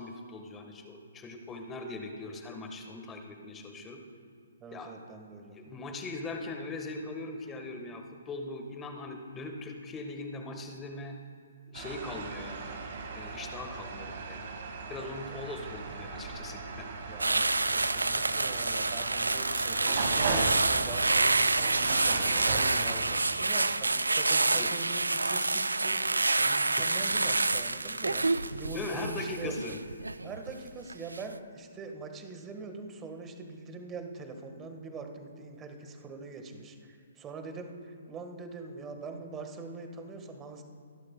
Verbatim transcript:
bir futbolcu. Hani çocuk oyunlar diye bekliyoruz her maç. Onu takip etmeye çalışıyorum. Evet, ya, öyle. Maçı izlerken öyle zevk alıyorum ki ya diyorum ya futbol bu. İnan hani dönüp Türkiye Ligi'nde maç izleme şeyi kalmıyor ya. Yani iştahı kalmıyor. Yani. Biraz onu o da sorumluyum açıkçası. Ya, Değil mi? Her dakikası. Her dakikası ya, ben işte maçı izlemiyordum, sonra işte bildirim geldi telefondan, bir baktım Inter iki sıfır öne geçmiş. Sonra dedim ulan dedim ya ben bu Barcelona'yı tanıyorsam Hans